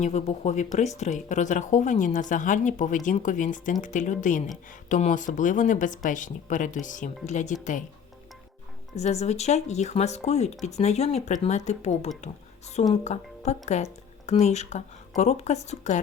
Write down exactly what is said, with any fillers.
Вибухові пристрої розраховані на загальні поведінкові інстинкти людини, тому особливо небезпечні, передусім, для дітей. Зазвичай їх маскують під знайомі предмети побуту – сумка, пакет, книжка, коробка з цукерками,